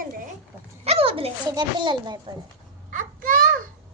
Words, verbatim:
చిన్నపిల్లలు భయపడు అక్క